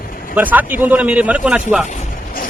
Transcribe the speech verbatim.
बरसात की बूंदों ने मेरे मन को ना छुआ,